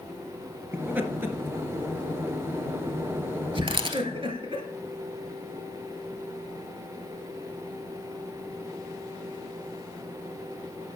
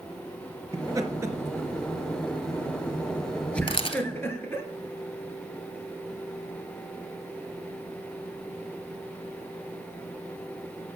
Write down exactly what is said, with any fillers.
(no speech)